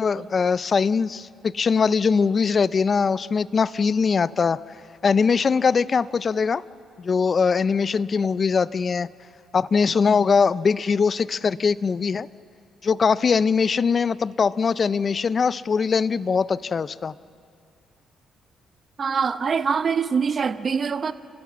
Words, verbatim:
Science fiction वाली जो movies रहती है ना उसमें इतना फील नहीं आता। एनिमेशन का देखें आपको चलेगा, जो एनिमेशन की मूवीज आती हैं। आपने सुना होगा बिग हीरो सिक्स करके एक मूवी है जो काफी एनिमेशन में मतलब टॉप नॉच एनिमेशन है और स्टोरी लाइन भी बहुत अच्छा है उसका। हाँ, अरे हाँ, मैंने सुनी शायद बिग हीरो का